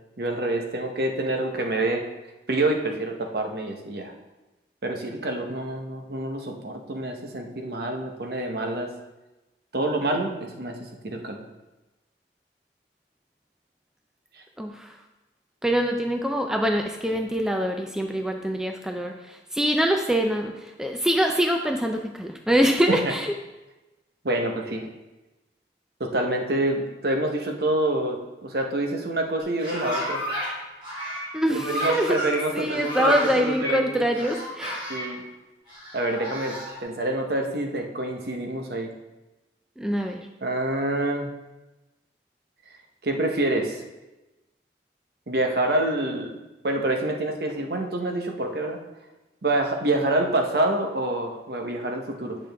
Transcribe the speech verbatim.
Yo al revés, tengo que tener algo que me dé frío y prefiero taparme y así ya. Pero sí, el calor no, no, no lo soporto, me hace sentir mal, me pone de malas. Todo lo malo, eso me hace sentir el calor. Uf. Pero no tienen como... Ah, bueno, es que ventilador y siempre igual tendrías calor. Sí, no lo sé, no. eh, Sigo, sigo pensando que calor. Bueno, pues sí, totalmente, te hemos dicho todo, o sea, tú dices una cosa y yo digo la otra. Preferimos, preferimos Sí, nosotros estamos hablar ahí bien diferente. contrarios. Sí. A ver, déjame pensar en otra vez si te coincidimos ahí. A ver. Ah, ¿qué prefieres? Viajar al... Bueno, pero ahí sí me tienes que decir, bueno, tú me has dicho por qué, ¿verdad? Viaja- ¿Viajar al pasado o, o viajar al futuro?